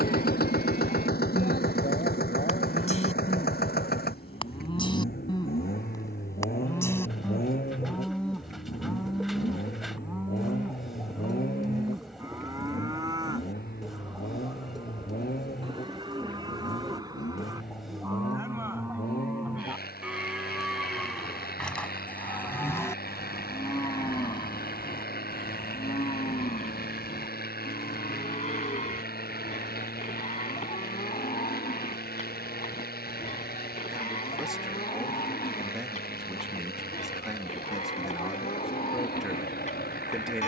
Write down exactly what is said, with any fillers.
Cluster all the different amenities which nature has kindly placed within our lives. Containing